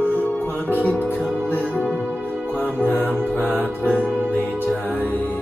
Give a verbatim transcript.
ความคิดคำนึงความงามตราตรึงในใจ